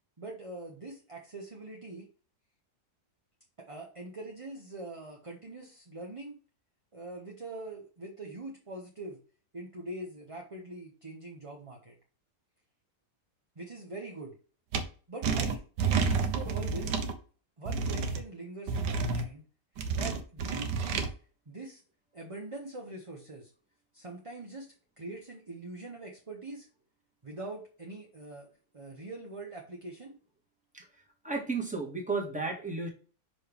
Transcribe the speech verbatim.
But uh, this accessibility uh, encourages uh, continuous learning uh, with a with a huge positive in today's rapidly changing job market, which is very good. But after all this, one question lingers in my mind that this abundance of resources sometimes just creates an illusion of expertise without any uh, uh, real world application. I think so because that illusion